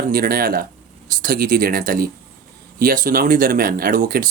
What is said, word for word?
निर्णयाला स्थगिती देण्यात आली. या सुनावणी दरम्यान ॲडव्होकेट